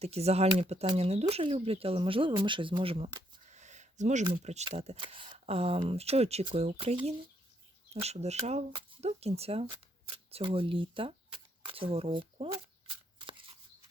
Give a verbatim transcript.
такі загальні питання не дуже люблять, але, можливо, ми щось зможемо, зможемо прочитати. Що очікує Україну, нашу державу, до кінця цього літа, цього року?